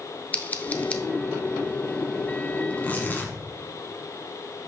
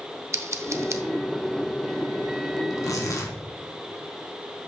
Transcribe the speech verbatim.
(no speech)